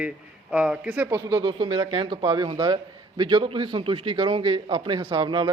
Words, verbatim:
ਕਿਸੇ ਪਸ਼ੂ ਦਾ ਦੋਸਤੋ ਮੇਰਾ ਕਹਿਣ ਤੋਂ ਭਾਵ ਇਹ ਹੁੰਦਾ ਹੈ ਵੀ ਜਦੋਂ ਤੁਸੀਂ ਸੰਤੁਸ਼ਟੀ ਕਰੋਗੇ ਆਪਣੇ ਹਿਸਾਬ ਨਾਲ